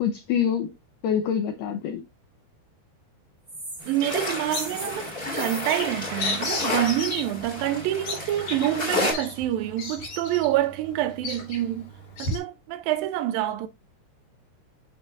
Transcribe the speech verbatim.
कुछ भी हो बिल्कुल बता दे। मेरे दिमाग में ना कुछ चलता ही नहीं है, बंद ही नहीं होता, कंटिन्यूसली एक लूप में मैं फंसी हुई हूँ, कुछ तो भी ओवर थिंक करती रहती हूँ। मतलब मैं कैसे समझाऊँ तुम।